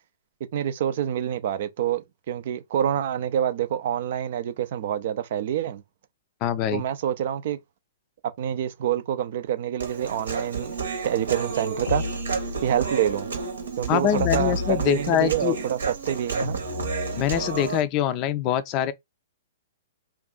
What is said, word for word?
इतने रिसोर्सेज मिल नहीं पा रहे, तो क्योंकि कोरोना आने के बाद देखो ऑनलाइन एजुकेशन बहुत ज़्यादा फैली है। हाँ तो भाई। मैं सोच रहा हूँ कि अपने जिस गोल को कंप्लीट करने के लिए जैसे ऑनलाइन एजुकेशन सेंटर का की हेल्प ले लूँ, क्योंकि हाँ वो भाई, थोड़ा मैंने ऐसा कन्वीनियंट देखा है भी है कि और थोड़ा सस्ते भी है ना। मैंने ऐसा देखा है कि ऑनलाइन बहुत सारे